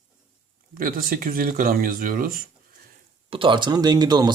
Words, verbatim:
Buraya da sekiz yüz elli gram yazıyoruz. Bu tartının dengede olması